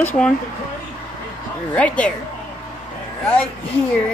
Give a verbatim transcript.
This one, right there, right here.